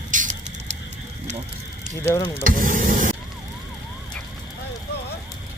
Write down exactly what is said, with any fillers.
ఇది ఎవరనుకుంటా